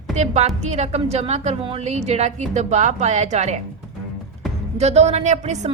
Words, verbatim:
ਤੇ ਬਾਕੀ ਰਕਮ ਜਮ੍ਹਾਂ ਕਰਵਾਉਣ ਲਈ ਜਿਹੜਾ ਕਿ ਦਬਾਅ ਪਾਇਆ ਜਾ ਰਿਹਾ ਹੈ। ਜਦੋਂ ਉਹਨਾਂ ਨੇ ਆਪਣੀ